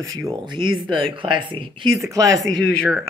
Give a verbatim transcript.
fuel. He's the classy, he's the classy Hoosier.